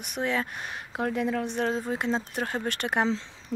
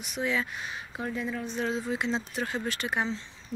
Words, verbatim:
Golden Rose zero dwa, na to trochę wyszczekam